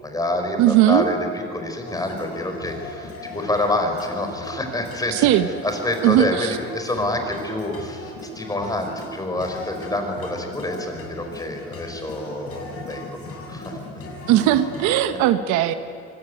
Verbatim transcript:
Magari per Mh-mh. dare dei piccoli segnali per dire: "Okay, ti puoi fare avanti", no, nel senso Sì. aspetto te Mh-mh. quindi e sono anche più stimolanti, più ti danno quella sicurezza di dire: "Okay, adesso vengo". Okay.